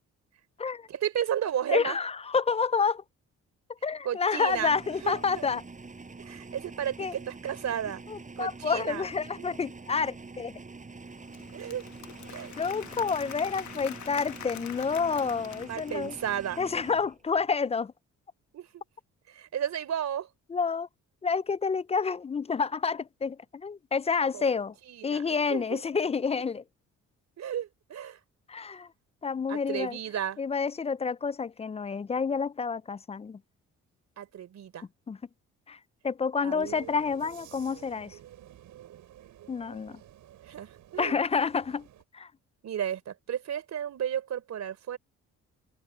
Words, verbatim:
¿Qué estoy pensando vos, Emma? Cochina. Nada, nada. Ese es para ti que ¿Qué? estás casada. ¿Cómo Cochina. volver a afeitarte? Nunca volver a afeitarte, no. Mal Eso pensada. no, eso no puedo. Ese soy vos. No, no es que tenés que afeitarte. Ese es aseo. Cochina. Higiene, sí, higiene. La mujer iba, Atrevida. iba a decir otra cosa que no es. Ya ella la estaba casando. Atrevida. Después cuando A use ver. traje de baño, ¿cómo será eso? No, no. Mira esta. ¿Prefieres tener un vello corporal fuerte